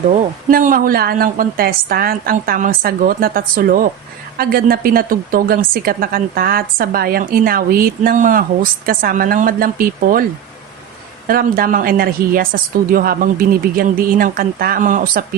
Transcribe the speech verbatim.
Nang mahulaan ng contestant ang tamang sagot na tatsulok, agad na pinatugtog ang sikat na kanta at sabayang inawit ng mga host kasama ng madlang people. Ramdam ang enerhiya sa studio habang binibigyang diin ng kanta ang mga usapin